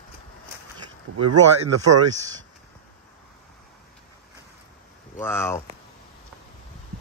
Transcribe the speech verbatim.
But we're right in the forest. Wow.